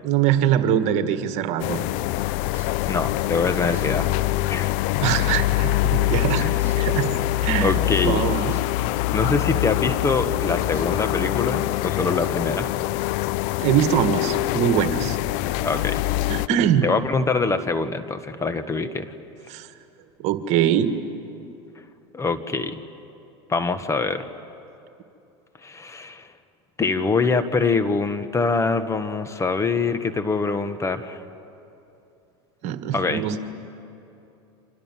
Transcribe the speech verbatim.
No me dejes la pregunta que te dije hace rato. No, te voy a tener que dar. Ok. No sé si te has visto la segunda película o solo la primera. He visto ambas, muy buenas. Ok. Te voy a preguntar de la segunda entonces, para que te ubiques. Ok. Ok. Vamos a ver. Te voy a preguntar, vamos a ver, ¿qué te puedo preguntar? Ok.